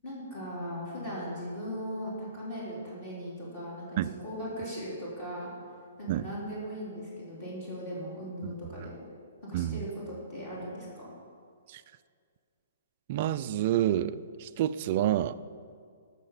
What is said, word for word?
なんか、普段自分を高めるためにとか、なんかはい。自己学習とか、なんかはい。何でもいいんですけど、勉強でも運動とかでも、なんかしてるうん。ことってあるんですか？まず、一つは、